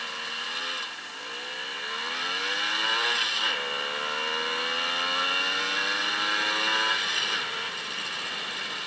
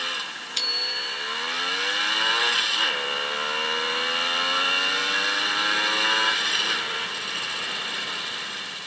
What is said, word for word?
(no speech)